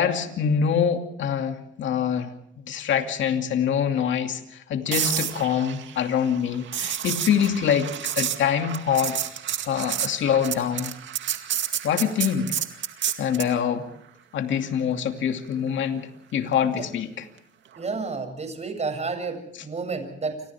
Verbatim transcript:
There's no uh, uh, distractions and no noise, uh, just calm around me. It feels like a time has uh, slowed down. What do you think? And uh, are these most of useful moment you had this week? Yeah, this week I had a moment that